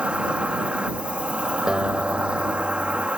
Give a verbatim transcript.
(no speech)